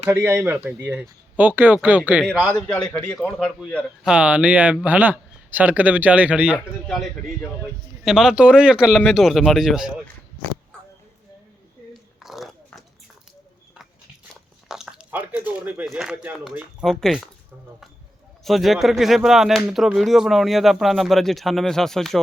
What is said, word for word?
ਖੜੀ ਐ ਮਿਲ ਪੈਂਦੀ ਹੈ ਇਹ। ਓਕੇ ਓਕੇ ਓਕੇ ਨਹੀਂ ਰਾਹ ਦੇ ਵਿਚਾਲੇ ਖੜੀ ਹੈ, ਕੌਣ ਖੜ ਪੂ ਯਾਰ। ਹਾਂ ਨਹੀਂ ਐ ਹਨਾ ਸੜਕ ਦੇ ਵਿਚਾਲੇ ਖੜੀ ਆ, ਸੜਕ ਦੇ ਵਿਚਾਲੇ ਖੜੀ ਜਮਾ ਬਾਈ। ਇਹ ਮਾੜਾ ਤੋਰੇ ਇੱਕ ਲੰਮੇ ਤੋਰ ਤੇ ਮਾੜੀ ਜੀ ਬਸ। ਫੜ ਕੇ ਤੋਰਨੀ ਪੈਂਦੀ ਹੈ ਬੱਚਿਆਂ ਨੂੰ ਬਾਈ। ਓਕੇ ਸੋ ਜੇਕਰ ਕਿਸੇ ਭਰਾ ਨੇ ਮਿੱਤਰੋ ਵੀਡੀਓ ਬਣਾਉਣੀ ਹੈ ਤਾਂ ਆਪਣਾ ਨੰਬਰ ਹੈ ਜੀ ਅਠਾਨਵੇਂ ਸੱਤ ਸੌ ਚੌ